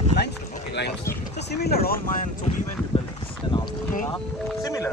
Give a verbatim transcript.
Limestone. Okay. Limestone. So similar, all Mayan. So we went to the list and all. Mm-hmm. uh, similar.